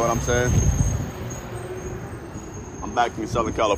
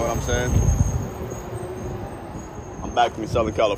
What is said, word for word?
What I'm saying? I'm back from Southern California.